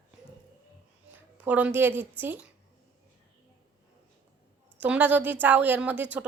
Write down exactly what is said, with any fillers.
ফোড়ন দিয়ে দিচ্ছি। তোমরা যদি চাও এর মধ্যে ছোট